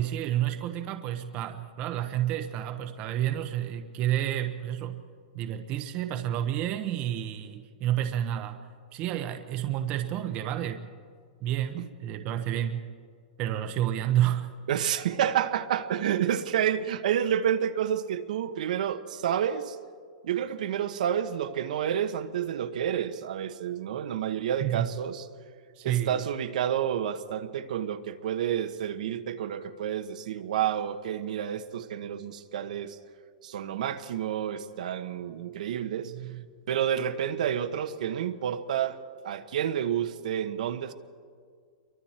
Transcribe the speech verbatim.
Sí, en una discoteca, pues pa- claro, la gente está, pues, está bebiendo, se- quiere, pues eso, divertirse, pasarlo bien y, y no pensar en nada. Sí, hay- hay- es un contexto en el que vale, bien, eh, me parece bien, pero lo sigo odiando. Sí. Es que hay, hay de repente cosas que tú primero sabes. Yo creo que primero sabes lo que no eres antes de lo que eres, a veces, ¿no? En la mayoría de casos estás Sí, ubicado bastante con lo que puede servirte, con lo que puedes decir, wow, ok, mira, estos géneros musicales son lo máximo, están increíbles, pero de repente hay otros que no importa a quién le guste, en dónde